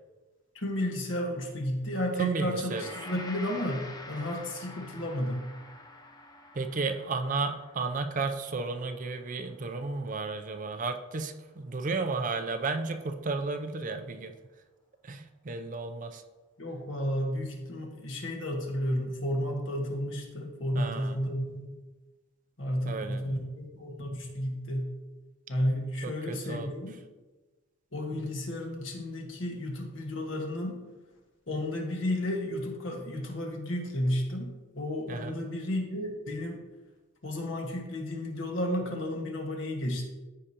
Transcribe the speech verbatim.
Tüm bilgisayar uçtu gitti. Yani Tüm tekrar bilgisayar. çalıştırılabilir ama yani hard diski kurtulamadı. Peki ana anakart sorunu gibi bir durum mu var acaba? Hard disk duruyor mu hala? Bence kurtarılabilir ya bir gün. Belli olmaz. Yok valla büyük ihtimal şey de hatırlıyorum. Format da atılmıştı. Format Ha, atıldı. Artık öyle. kurtulacak. Onlar uçtu gitti. Yani Çok şöyle kötü olmuş. söyleyeyim. O bilgisayarın içindeki YouTube videolarının onda biriyle YouTube YouTube'a video yüklemiştim. O Aha. onda biriyle benim o zamanki yüklediğim videolarla kanalım bin aboneye geçti.